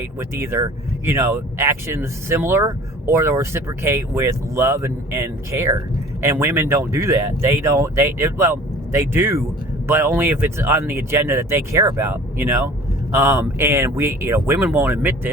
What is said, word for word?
with either, you know, actions similar or they'll reciprocate with love and, and care. And women don't do that. They don't, they, it, well, they do, but only if it's on the agenda that they care about, you know? Um, and we, you know, women won't admit this.